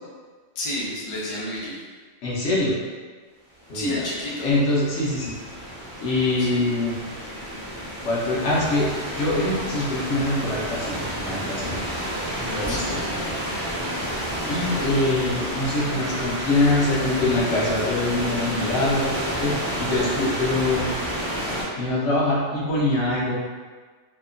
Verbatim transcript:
Sí, le decían Luigi. ¿En serio? Sí, el chiquito. Entonces, sí, sí, sí. Y... ¿cuál fue? Ah, es que yo en sí, fui una temporada casi, y eh, no sé, más confianza, como que en la casa de una mirada, entonces yo me iba a trabajar y ponía algo